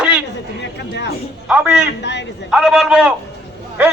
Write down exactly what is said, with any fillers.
আমি আরো বলবো